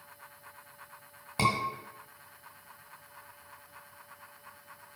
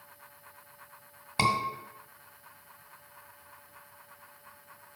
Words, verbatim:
(no speech)